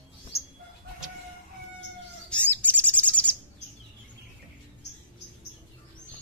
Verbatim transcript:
(no speech)